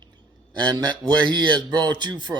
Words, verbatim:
and that, where he has brought you from.